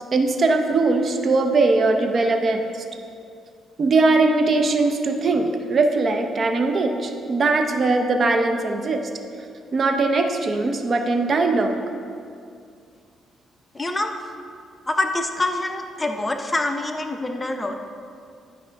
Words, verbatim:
instead of rules to obey or rebel against. They are invitations to think, reflect, and engage. That's where the balance exists, not in extremes but in dialogue. You know, our discussion about family and gender role